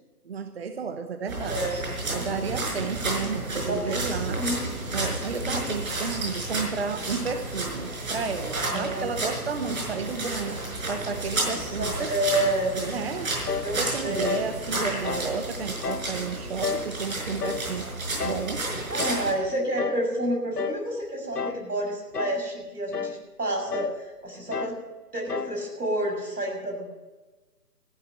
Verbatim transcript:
umas dez horas, é verdade. Eu daria tempo, né? Eu vou ver lá. Aí eu estava pensando em comprar um perfume para ela, né? Porque ela gosta muito de sair do banho, passar aquele perfume, né? Eu tenho ideia, assim, de uma loja que a gente pode sair no shopping, que tem um perfume bom. Ah, você quer perfume, perfume, ou você quer só aquele body splash que a gente passa, assim, só para ter aquele frescor de saída do